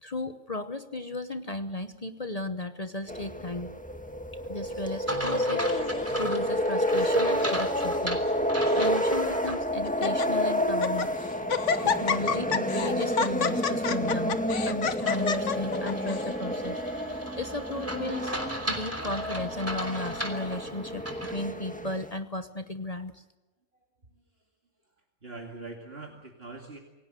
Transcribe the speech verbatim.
Through progress visuals and timelines, people learn that results take time. This realistic vision reduces frustration and productivity. Innovation becomes educational and community. Technology engages users to slow down, understand their speed, and trust the process. This approach builds deep confidence and long lasting relationships between people and cosmetic brands. Yeah, you're right. You know, technology